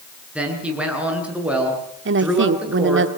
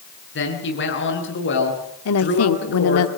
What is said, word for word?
Then he went on to the well, and I think when cord, another